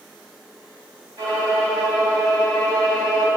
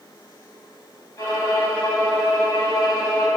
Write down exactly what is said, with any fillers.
(no speech)